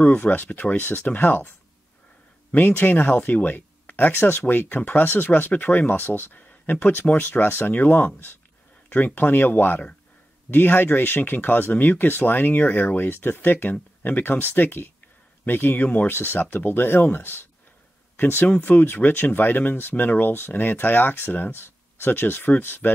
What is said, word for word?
improve respiratory system health. Maintain a healthy weight. Excess weight compresses respiratory muscles and puts more stress on your lungs. Drink plenty of water. Dehydration can cause the mucus lining your airways to thicken and become sticky, making you more susceptible to illness. Consume foods rich in vitamins, minerals, and antioxidants, such as fruits, vegetables,